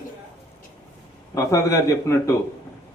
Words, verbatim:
ప్రసాద్ గారు చెప్పినట్టు